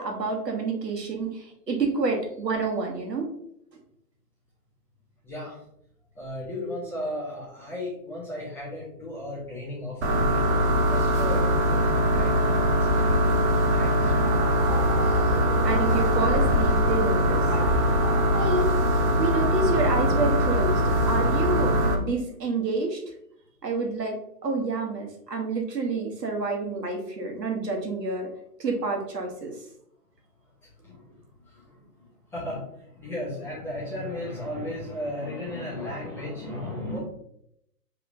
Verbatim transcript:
about communication etiquette one oh one, you know. Yeah, uh, dude. Once uh, I once I had a two-hour training of just for writing a mistake. I actually And if you fall asleep, they notice. Hey, we notice your eyes were closed. Are you disengaged? I would like, oh yeah, miss. I'm literally surviving life here, not judging your clip art choices. yes, and the H R mails always uh, written in a blank page.